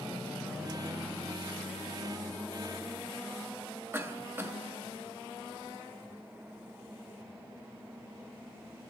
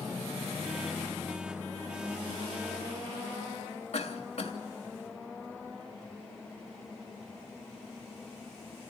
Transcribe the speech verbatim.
(no speech)